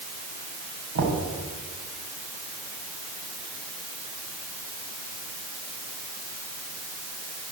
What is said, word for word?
(no speech)